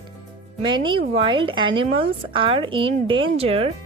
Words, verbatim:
Many wild animals are in danger